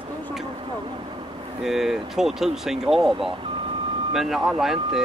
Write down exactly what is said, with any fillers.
tvåtusen gravar. Men alla är inte